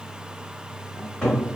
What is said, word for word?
(no speech)